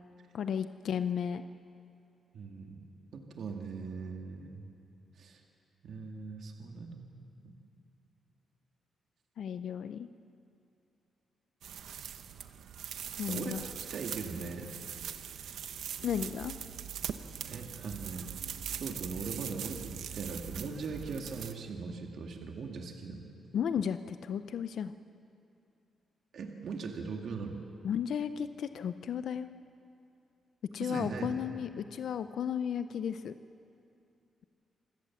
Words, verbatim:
これ一軒目。うん。あとはね、えー、そうだな。タイ料理。何俺が。聞きたいけどね。何が。え、あのね、京都の俺まだ俺聞きたいなって、もんじゃ焼き屋さん美味しいの教えてほしい。俺もんじゃ好きなの。もんじゃって東京じゃん。え、もんじゃって東京なの？もんじゃ焼きって東京だよ。うちはお好み、うちはお好み焼きです。